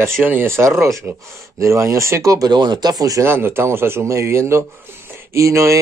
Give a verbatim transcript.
y desarrollo del baño seco, pero bueno, está funcionando, estamos hace un mes viviendo y no es